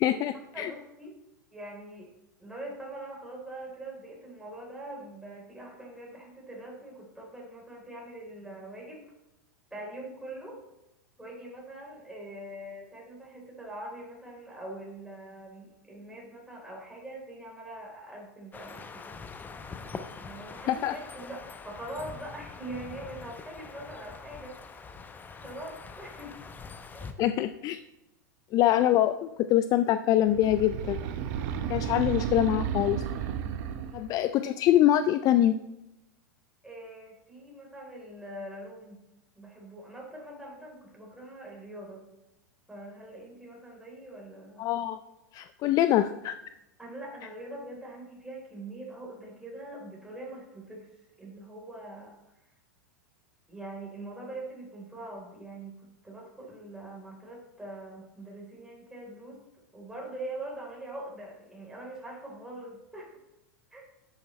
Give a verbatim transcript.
حتى بصي، يعني لدرجة فاهمة إن انا خلاص بقى كده زهقت من الموضوع ده، بتيجي حرفيا بجد حصة الرسم كنت افضل مثلا في اعمل الواجب بتاع اليوم كله، واجي مثلا آه، ساعات مثلا حصة العربي مثلا او ال- الماس مثلا او حاجة تلاقيني عمالة ارسم فيه. ما هو مش عايزة ارسم بقى فخلاص بقى يعني هي مش هتحبس مثلا او حاجة، خلاص. لا انا ب... كنت بستمتع فعلا بيها جدا، ما كانش عندي مشكله معاها خالص. طب كنت بتحبي مواد ايه تانية؟ آه، في مثلا العلوم بحبه انا اكتر مادة عامة كنت بكرهها الرياضة، فهل انتي مثلا زيي ولا؟ اه، كلنا. انا لا، انا الرياضة بجد عندي فيها كمية عقدة كده بطريقة ما تتوصفش، اللي هو يعني الموضوع بجد بيكون صعب. يعني كنت بدخل مع ثلاث مدرسين يعني كده دروس، وبرضه هي برضه عامله لي عقدة، يعني انا مش عارفة خالص.